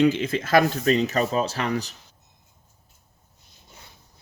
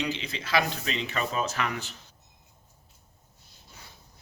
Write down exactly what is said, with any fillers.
if it hadn't have been in Cobart's hands.